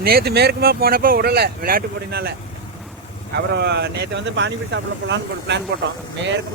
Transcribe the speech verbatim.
நேற்று மேற்குமா போனப்போ விடலை விளையாட்டு போட்டினால. அப்புறம் நேற்று வந்து பானிபூரி சாப்பிட போகலான்னு பிளான் போட்டோம். மேற்கு